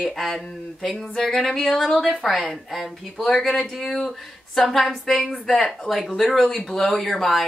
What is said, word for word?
and things are gonna be a little different, and people are gonna do sometimes things that like literally blow your mind.